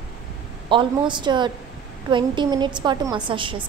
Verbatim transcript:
Almost twenty minutes పాటు massage చేస్తాను.